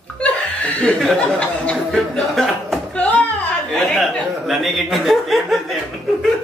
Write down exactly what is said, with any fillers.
Nani getting the same the same.